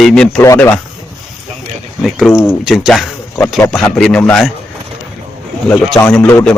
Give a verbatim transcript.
miền Florida đấy bà này cừu trường cha còn thọp hạt bền nhom đấy lời có cho nhom lô đấy